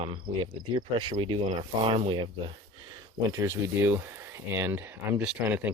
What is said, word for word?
Um, we have the deer pressure we do on our farm. We have the winters we do. And I'm just trying to think